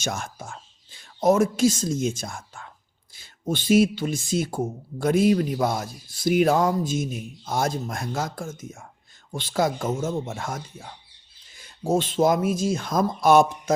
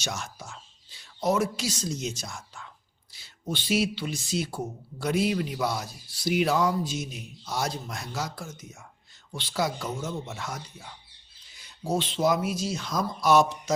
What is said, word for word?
चाहता और किस लिए चाहता। उसी तुलसी को गरीब निवाज श्री राम जी ने आज महंगा कर दिया, उसका गौरव बढ़ा दिया। गोस्वामी जी हम आप तक